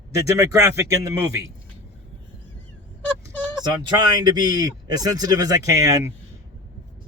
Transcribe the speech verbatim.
the demographic in the movie. So I'm trying to be as sensitive as I can.